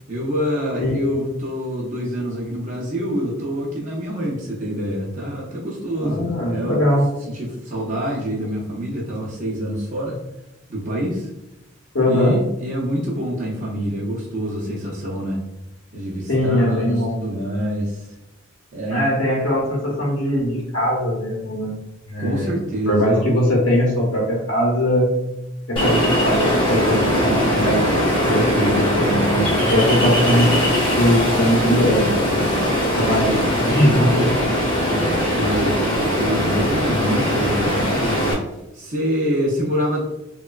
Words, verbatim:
Eu, ah, eu tô dois anos aqui no Brasil, eu tô aqui na minha mãe, pra você ter ideia. Tá, tá gostoso. Ah, Ela legal. sentiu saudade aí da minha família, tava seis anos fora do país. E, Aham. e é muito bom estar em família, é gostoso a sensação, né? De Sim, é bem visitar e bom. tudo mais. É, É, tem aquela sensação de, de casa mesmo, né? com É, por certeza. mais que você tenha a sua própria casa, é aquela sensação de pertencer a um lugar grande, diferente. Eu, eu gosto muito de família grande, mas Ah, legal, muito bom, muito bom. Você, você morava